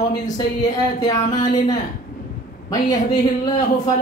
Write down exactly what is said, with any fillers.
ومن سيئات أعمالنا من يهده الله فلا